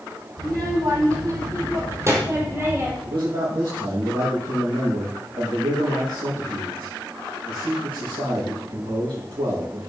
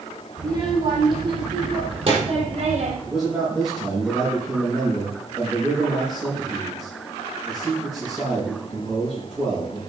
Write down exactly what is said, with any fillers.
It was about this time that I became a member of the River Knot Centipedes, a secret society composed of twelve